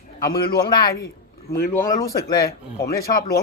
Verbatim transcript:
เอามือล้วงได้พี่มือล้วงแล้วรู้สึกเลยผมเนี่ยชอบล้วง